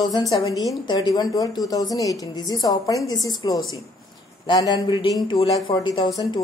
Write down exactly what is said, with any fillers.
twenty seventeen, thirty-one twelve two thousand eighteen. This is opening, this is closing. Land and building two lakh forty thousand.